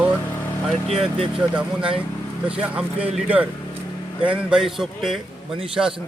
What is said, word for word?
party अध्यक्ष दामू नाईक तसे आमचे लिडर दयानंदभाई सोपटे, मनीषा